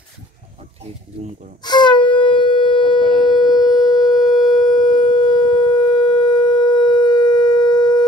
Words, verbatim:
और ठीक जूम करो